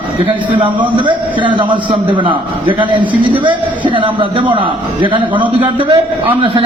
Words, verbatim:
যেখানে ইসলামী আন্দোলন দেবে সেখানে জামাত ইসলাম দেবে না, যেখানে এনসিপি দেবে সেখানে আমরা দেব না, যেখানে গণ অধিকার দেবে আমরা